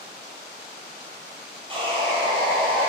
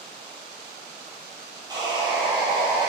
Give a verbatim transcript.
(no speech)